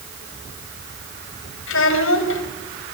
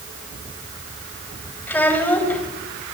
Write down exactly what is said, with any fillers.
Childhood